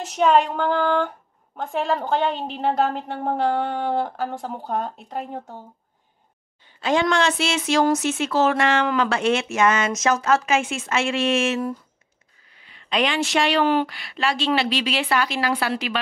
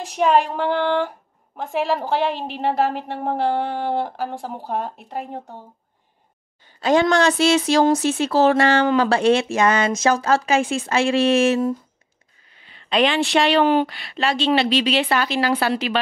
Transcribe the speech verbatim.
siya, yung mga maselan o kaya hindi nagamit ng mga ano sa mukha, i-try nyo to. Ayan mga sis, yung sisi ko na mabait, yan. Shout out kay sis Irene. Ayan siya yung laging nagbibigay sa akin ng Santibar.